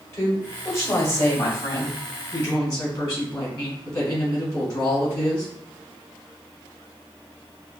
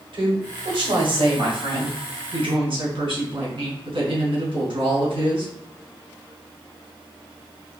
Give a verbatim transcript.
To, what shall I say, my friend? Rejoined Sir Percy Blakeney with that inimitable drawl of his.